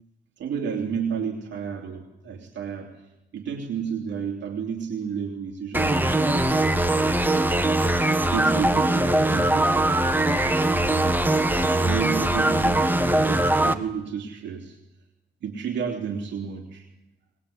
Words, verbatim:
Somebody that is mentally tired or that is tired, you tend to notice their irritability level is usually high. So this is why when someone is experiencing very little stress, it triggers them so much.